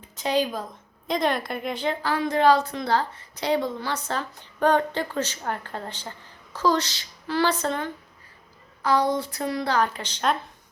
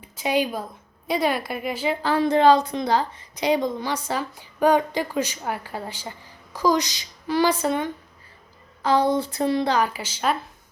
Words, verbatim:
table. Ne demek arkadaşlar? Under altında, table masa, bird de kuş arkadaşlar. Kuş masanın altında arkadaşlar.